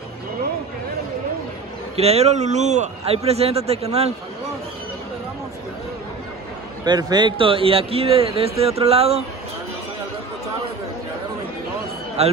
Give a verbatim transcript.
Lulú, Criadero Lulú. Criadero Lulú, ahí preséntate, canal. Perfecto, y aquí de, de este otro lado.